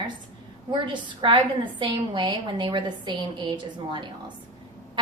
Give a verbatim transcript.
were described in the same way when they were the same age as millennials.